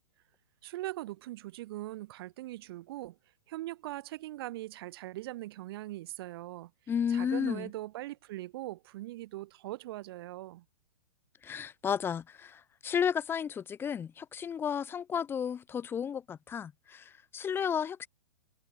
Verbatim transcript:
신뢰가 높은 조직은 갈등이 줄고 협력과 책임감이 잘 자리 잡는 경향이 있어요. 작은 음, 오해도 빨리 풀리고 분위기도 더 좋아져요. 맞아. 신뢰가 쌓인 조직은 혁신과 성과도 더 좋은 것 같아. 신뢰와 혁신